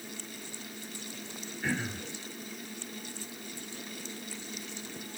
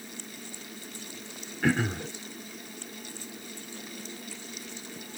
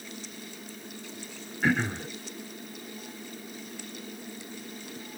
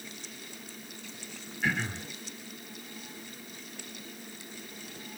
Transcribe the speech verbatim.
(no speech)